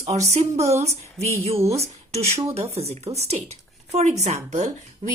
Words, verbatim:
or symbols we use to show the physical state. For example, we